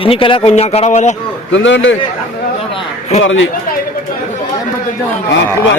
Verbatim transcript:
ഇനിക്കല കുഞ്ഞാക്കട പോലെ എന്തുകൊണ്ട് പറഞ്ഞു